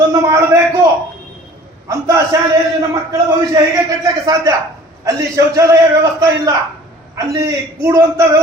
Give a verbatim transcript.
ಮಾಡಬೇಕು ಅಂತ ಶಾಲೆಯಲ್ಲಿ ನಮ್ಮ ಮಕ್ಕಳ ಭವಿಷ್ಯ ಹೇಗೆ ಕಟ್ಟಲಿಕ್ಕೆ ಸಾಧ್ಯ? ಅಲ್ಲಿ ಶೌಚಾಲಯ ವ್ಯವಸ್ಥೆ ಇಲ್ಲ, ಅಲ್ಲಿ ಕೂಡುವಂತ